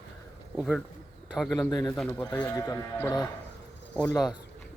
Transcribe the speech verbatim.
ਉਹ ਫਿਰ ਠੱਗ ਲੈਂਦੇ ਨੇ। ਤੁਹਾਨੂੰ ਪਤਾ ਹੀ ਅੱਜ ਕੱਲ੍ਹ ਬੜਾ ਓਲਾ